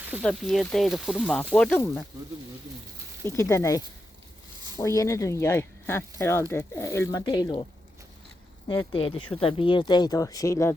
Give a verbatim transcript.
Şurada bir yerdeydi hurma. Gördün mü? Gördüm gördüm. İki tane. O yeni dünya. Heh, herhalde elma değil o. Neredeydi? Şurada bir yerdeydi o şeyler.